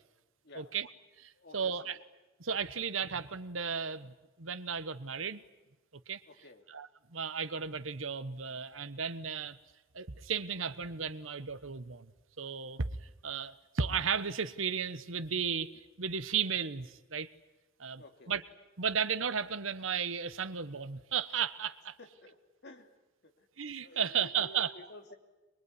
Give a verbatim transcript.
Yeah. Okay. so Okay. So. uh, so actually that happened uh, when I got married. Okay. Okay. uh, I got a better job, uh, and then uh, uh, same thing happened when my daughter was born. So uh, so I have this experience with the with the females, right? um, Okay. but but that did not happen when my uh, son was born. Because people say